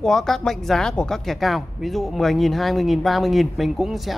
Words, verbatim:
có các mệnh giá của các thẻ cào, ví dụ mười nghìn, hai mươi nghìn, ba mươi nghìn mình cũng sẽ